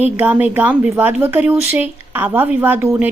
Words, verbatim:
ગામે ગામ વિવાદ કર્યો છે. આવા વિવાદોને